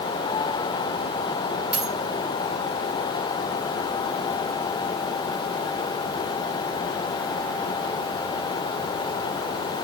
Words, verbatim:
(no speech)